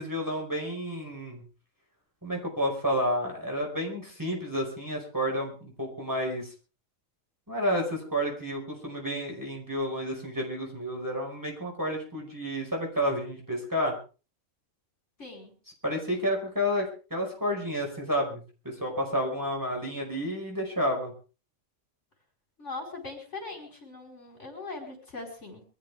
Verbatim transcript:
violão bem, como é que eu posso falar? Era bem simples assim, as cordas um pouco mais, não era essas cordas que eu costumo ver em violões assim de amigos meus, era meio que uma corda tipo de, sabe aquela vara de pescar? Sim. Parecia que era com aquela, aquelas cordinhas assim, sabe? O pessoal passava uma linha ali e deixava. Nossa, é bem diferente. Não, eu não lembro de ser assim.